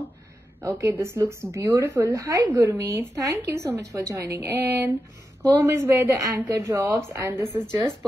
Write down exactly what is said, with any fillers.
Okay, this looks beautiful. Hi Gurmeet, thank you so much for joining in. Home is where the anchor drops, and this is just